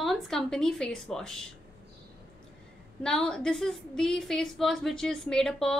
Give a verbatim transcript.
Pond's Company face wash. Now this is the face wash which is made up of